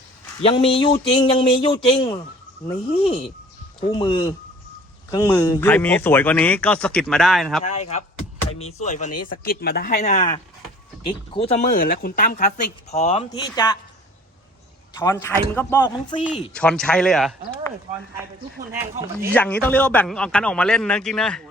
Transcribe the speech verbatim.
ยังมีอยู่จริงยังมีอยู่จริงนี่คู่มือเครื่องมือใครมีสวยกว่านี้ก็สกิดมาได้นะครับใช่ครับใครมีสวยกว่านี้สกิดมาได้นะกิ๊กคู่เสมอและคุณตั้มคลาสสิกพร้อมที่จะชอนชัยมันก็บอกมั้งสิชอนชัยเลยเหรอเออชอนชัยไปทุกคนแห่งของประเทศอย่างนี้ต้องเรียกว่าแบ่งกันออกมาเล่นนะกิ๊กนะ